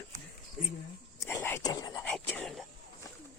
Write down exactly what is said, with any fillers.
Light, light, light.